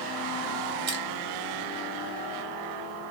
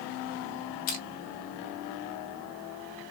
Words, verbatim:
(no speech)